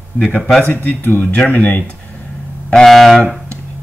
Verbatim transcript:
the capacity to germinate. Uh,